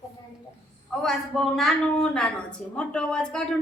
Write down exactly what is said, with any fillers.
અવાજ બહુ નાનો નાનો છે, મોટો અવાજ કાઢો.